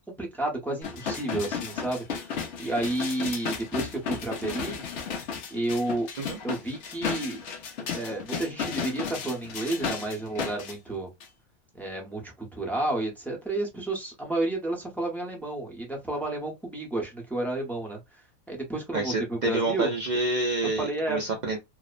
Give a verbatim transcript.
complicado, quase impossível, assim, sabe? E aí, depois que eu fui pra Peru, eu, eu vi que é, muita gente deveria estar falando inglês, né? Mas é um lugar muito é, multicultural e etcétera. E as pessoas, a maioria delas só falavam em alemão, e ainda falavam alemão comigo, achando que eu era alemão, né? Aí depois que eu não voltei pro Brasil, teve vontade de eu falei, é, começar a aprender